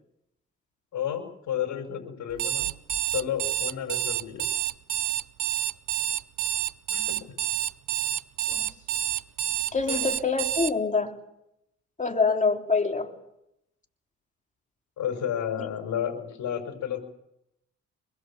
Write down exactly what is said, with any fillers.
O poder revisar tu teléfono solo una vez al día. Yo siento que la segunda. O sea, no, bailo. O sea, lavar lavarte el pelo